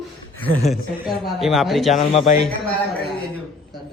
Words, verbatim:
એમાં આપણી ચેનલમાં ભાઈ